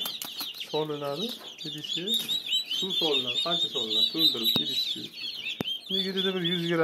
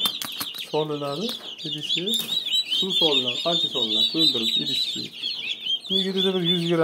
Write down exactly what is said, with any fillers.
Solinadi, idishi, suv solinadi. Qancha solinadi? To'ldirib idishni. Kunigida bir yuz gram